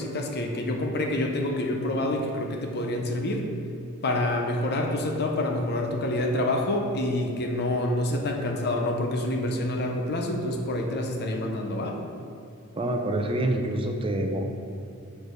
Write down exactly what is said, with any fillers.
cositas que, que yo compré, que yo tengo, que yo he probado y que creo que te podrían servir para mejorar tu setup, para mejorar tu calidad de trabajo y que no, no sea tan cansado, ¿no? Porque es una inversión a largo plazo, entonces por ahí te las estaría mandando, ¿va? Ah, me parece bien, incluso te